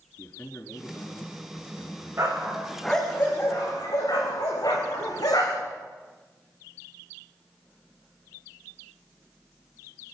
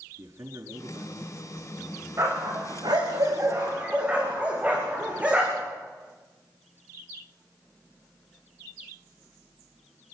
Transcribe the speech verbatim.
The offender may be